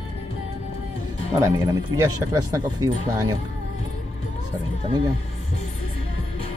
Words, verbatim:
Na remélem, hogy ügyesek lesznek a fiúk, lányok. Szerintem igen.